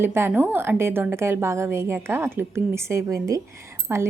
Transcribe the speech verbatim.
కలిపాను. అంటే దొండకాయలు బాగా వేగాక ఆ క్లిప్పింగ్ మిస్ అయిపోయింది. మళ్ళీ